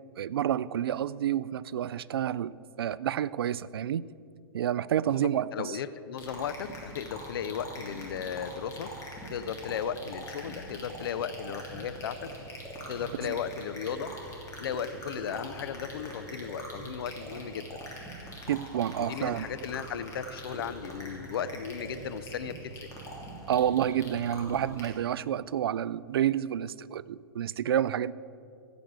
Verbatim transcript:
برّه الكلية قصدي، وفي نفس الوقت هاشتغل، فده حاجة كويسة فاهمني؟ هي محتاجة تنظيم بالضبط، وقت أنت لو بس. قدرت تنظّم وقتك هتقدر تلاقي وقت للدراسة، تقدر تلاقي وقت للشغل، هتقدر تلاقي وقت للرفاهية بتاعتك، تقدر تلاقي وقت للرياضة، تلاقي وقت لكل ده. أهم حاجة في ده كله تنظيم الوقت، تنظيم الوقت مهم جدًا. أكيد طبعًا، آه ودي من فعلًا. الحاجات اللي أنا اتعلمتها في الشغل عندي، إن الوقت مهم جدًا والثانية بتفرق. آه والله جدًا، يعني الواحد ما يضيّعش وقته على الreels والإنست وال والإنستجرام والحاجات